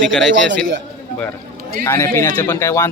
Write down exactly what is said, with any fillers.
करायची असेल बरं खाण्यापिण्याचं पण काय वांध